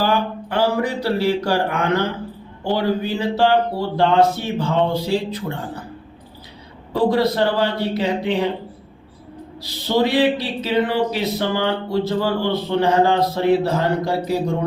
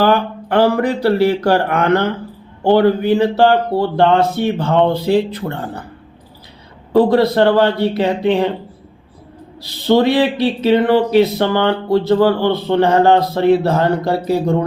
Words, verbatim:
अमृत लेकर आना और विनता को दासी भाव से छुड़ाना। उग्र शर्मा जी कहते हैं, सूर्य की किरणों के समान उज्जवल और सुनहला शरीर धारण करके गुरु